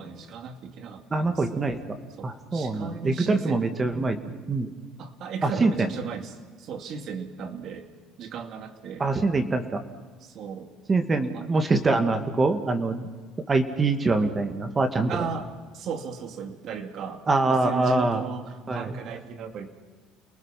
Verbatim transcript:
敷かなくていけなかったあ、マカオ行ってないですか？あ、そう、そうなんだ。エッグタルトもめっちゃうまい。うん。あ、あ、エクあ、サルトめちゃくちゃう深セン。まいです。そう、深センに行ったんで、時間がなくあ、て、深セン行ったんですか？そう、深セン、ま、もしかしたらあの、あそこあの、アイティー 市場みたいな、ファーちゃんとか。あ、そうそうそうそう、行ったりとか、まあ、先地元のああ、はい。繁華街的なとこ行